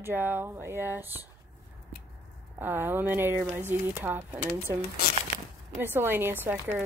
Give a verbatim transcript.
Jow by Yes, uh, Eliminator by Z Z Top, and then some miscellaneous vectors.